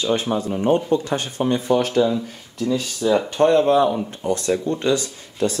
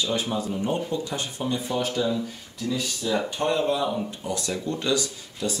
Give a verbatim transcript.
euch mal so eine Notebook-Tasche von mir vorstellen, die nicht sehr teuer war und auch sehr gut ist. Das